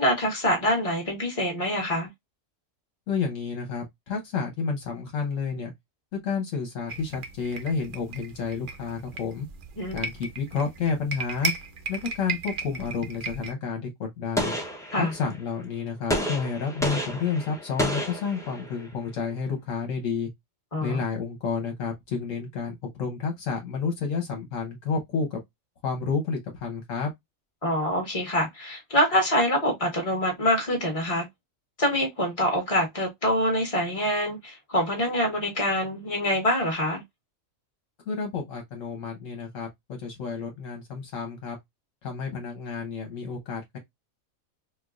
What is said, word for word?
นาทักษะด้านไหนเป็นพิเศษไหมอะคะก็อย่างนี้นะครับทักษะที่มันสำคัญเลยเนี่ยคือการสื่อสารที่ชัดเจนและเห็นอกเห็นใจลูกค้าครับผมอืมการคิดวิเคราะห์แก้ปัญหาแล้วก็การควบคุมอารมณ์ในสถานการณ์ที่กดดันทักษะค่ะเหล่านี้นะครับช่วยให้รับมือกับเรื่องซับซ้อนและก็สร้างความพึงพอใจให้ลูกค้าได้ดีอ๋อหลายๆองค์กรนะครับจึงเน้นการอบรมทักษะมนุษยสัมพันธ์ควบคู่กับความรู้ผลิตภัณฑ์ครับ อ๋อโอเคค่ะแล้วถ้าใช้ระบบอัตโนมัติมากขึ้นอะนะคะจะมีผลต่อโอกาสเติบโตในสายงานของพนักงานบริการยังไงบ้างเหรอคะคือระบบอัตโนมัติเนี่ยนะครับก็จะช่วยลดงานซ้ำๆครับทำให้พนักงานเนี่ยมีโอกาส